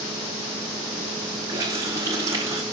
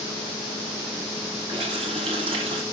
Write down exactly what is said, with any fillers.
(no speech)